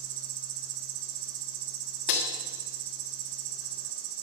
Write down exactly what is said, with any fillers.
(no speech)